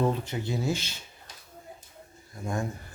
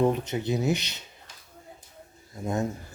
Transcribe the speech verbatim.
Oldukça geniş. Hemen